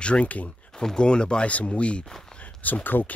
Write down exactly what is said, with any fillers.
drinking, from going to buy some weed, some cocaine.